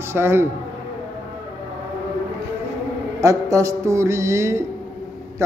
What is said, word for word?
Sahl At-Tasturi